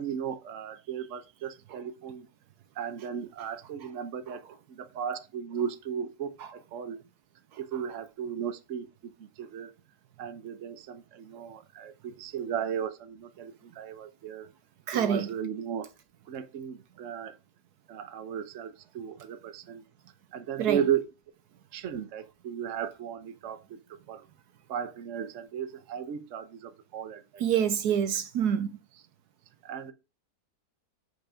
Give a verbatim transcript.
you know, uh, there was just telephone, and then I still remember that in the past we used to book a call if we have to, you know, speak with each other, and there's some, you know, a P T C L guy or some, you know, telephone guy was there. He was, Correct. uh, you know, connecting uh, uh, ourselves to other person, and then there Right. is action like you have to only talk with the for five minutes, and there's a heavy charges of the call at that time. Yes, yes. Hmm. And